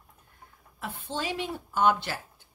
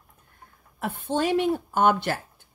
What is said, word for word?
A flaming object